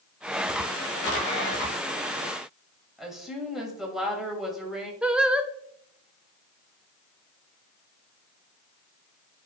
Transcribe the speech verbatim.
As soon as the ladder was arranged...